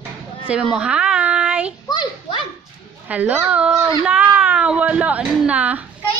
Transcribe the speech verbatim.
Say mo hi. Hello. Na, wala na.